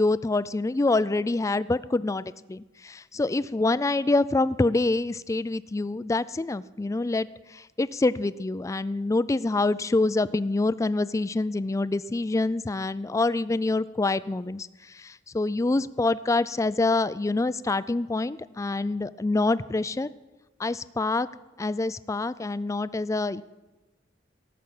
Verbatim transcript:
your thoughts, you know, you already had but could not explain. So if one idea from today stayed with you, that's enough. You know, let it sit with you and notice how it shows up in your conversations, in your decisions, and or even your quiet moments. So use podcasts as a, you know, starting point and not pressure. I spark as a spark and not as a